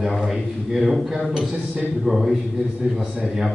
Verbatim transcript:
Havaí Figueira, eu quero torcer sempre que o Havaí Figueira esteja na Série A.